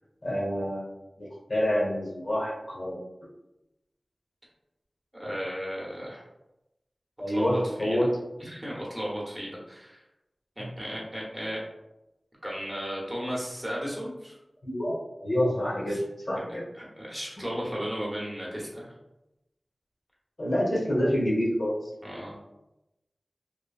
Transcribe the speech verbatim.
آه مخترع المصباح الكهربائي. أه... بتلخبط ايوه فيه ده. هو. بتلخبط فيه ده. أه، أه، أه، أه. كان آه، توماس اديسون. ايوه ايوه صح كده صح كده. مش بتلخبط ما بينه وما بين تسلا. لا تسلا ده في الجديد خالص. اه